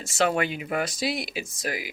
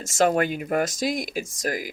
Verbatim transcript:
Sunway University. It's a